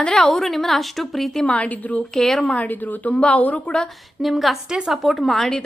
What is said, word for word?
ಅಂದ್ರೆ ಅವರು ನಿಮ್ಮನ್ನ ಅಷ್ಟು ಪ್ರೀತಿ ಮಾಡಿದ್ರು, ಕೇರ್ ಮಾಡಿದ್ರು, ತುಂಬಾ ಅವರು ಕೂಡ ನಿಮ್ಗೆ ಅಷ್ಟೇ ಸಪೋರ್ಟ್ ಮಾಡಿದ್ರು.